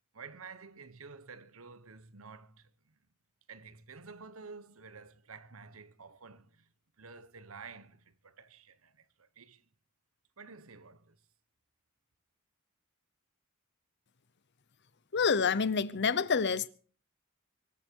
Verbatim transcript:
White magic ensures that growth is not at the expense of others, whereas black magic often blurs the line between protection and exploitation. What do you say about this? Well, I mean, like, nevertheless,